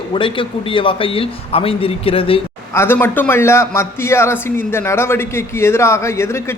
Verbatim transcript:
உடைக்கக்கூடிய வகையில் அமைந்திருக்கிறது. அது மட்டுமல்ல, மத்திய அரசின் இந்த நடவடிக்கைக்கு எதிராக எதிர்க்கட்சி